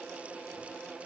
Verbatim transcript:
(no speech)